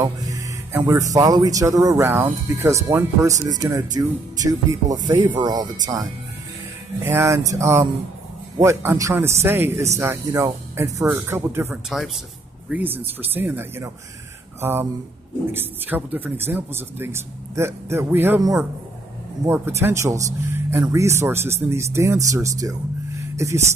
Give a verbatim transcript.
and we follow each other around because one person is going to do two people a favor all the time. And um, what I'm trying to say is that, you know, and for a couple different types of reasons for saying that, you know, um, a couple different examples of things, that, that we have more, more potentials and resources than these dancers do. If you